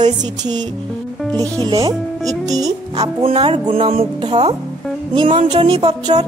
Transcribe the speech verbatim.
চিঠি লিখিলে ইতি আপোনাৰ গুণমুগ্ধ নিমন্ত্ৰণী পত্ৰত